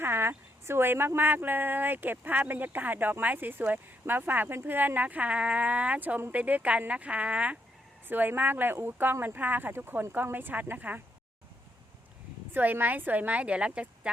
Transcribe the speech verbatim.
ค่ะสวยมากๆเลยเก็บภาพบรรยากาศดอกไม้สวยๆมาฝากเพื่อนๆนะคะชมไปด้วยกันนะคะสวยมากเลยอู้กล้องมันพลาดค่ะทุกคนกล้องไม่ชัดนะคะสวยไหมสวยไหมเดี๋ยวรักจะ